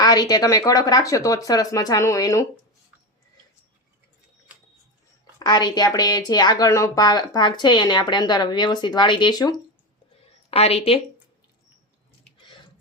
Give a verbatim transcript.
આ રીતે તમે કડક રાખશો તો જ સરસ મજાનું એનું આ રીતે આપણે જે આગળનો ભાગ છે એને આપણે અંદર વ્યવસ્થિત વાળી દઈશું આ રીતે।